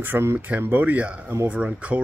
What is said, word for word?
From Cambodia. I'm over on Koh